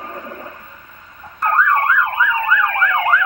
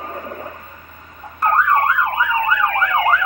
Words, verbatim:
(no speech)